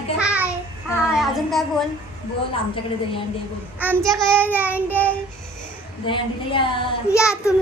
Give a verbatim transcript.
हाय हाय अजून काय बोल बोल आमच्याकडे दहीहंडी बोल आमच्याकडे दहीहंडी दहीहंडीला या या तुम्ही